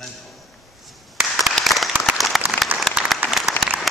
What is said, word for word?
Danke.